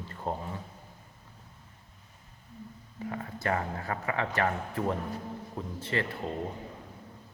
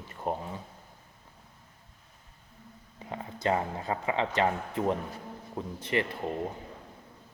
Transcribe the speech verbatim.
ของพระอาจารย์นะครับพระอาจารย์จวนกุลเชษโถ